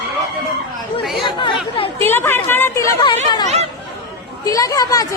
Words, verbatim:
तिला बाहेर काढा, तिला बाहेर काढा, तिला घ्या बाजू.